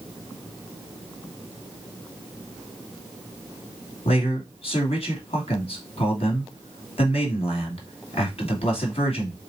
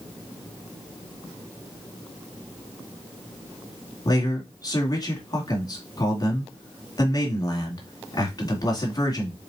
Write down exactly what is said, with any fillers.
Later, Sir Richard Hawkins called them the Maidenland, after the Blessed Virgin,